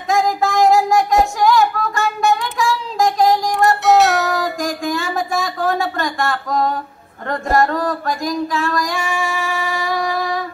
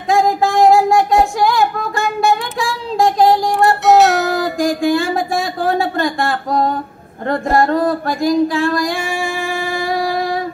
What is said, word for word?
तर टायरन कसे पुखंड विखंड केली वप तेथे आमचा कोण प्रताप रुद्ररूप जिंकावया